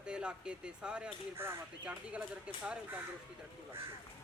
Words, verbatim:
ਤੇ ਇਲਾਕੇ ਤੇ ਸਾਰਿਆਂ ਵੀਰ ਭਰਾਵਾਂ ਤੇ ਚੜ੍ਹਦੀ ਕਲਾ ਚ ਰੱਖੇ, ਸਾਰਿਆਂ ਨੂੰ ਤੰਦਰੁਸਤੀ ਤਰੱਕੀ ਬਖਸ਼ੇ।